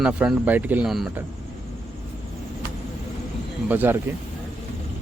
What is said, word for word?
నా ఫ్రెండ్ బయటికి వెళ్ళినాం అనమాట బజార్కి.